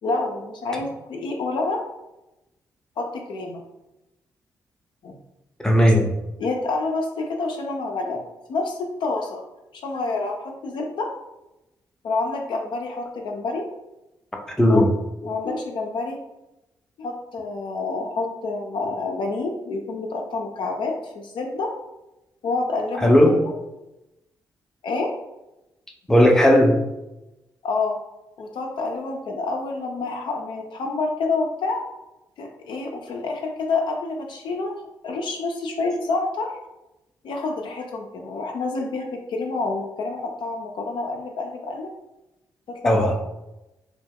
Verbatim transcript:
لو مش عايز دقيق ولبن حط كريمة. تمام. يتقلوا بس كده وشيلهم على جنب في نفس الطاسة، مش هنغيرها، حط زبدة. ولو عندك جمبري حط جمبري، حلو. ما عندكش جمبري حط حط بانيه بيكون متقطع مكعبات في الزبدة واقعد اقلبه حلو. كده. ايه بقول لك حلو. اه وتقعد تقلبهم كده اول لما يح- ما يتحمر كده وبتاع ت- ايه، وفي الاخر كده قبل ما تشيله رش بس شوية زعتر ياخد ريحتهم كده، وراح نازل بيها بالكريمة، والكريمة حطها على المكرونة وقلب قلب قلب تطلع اه. تحفة.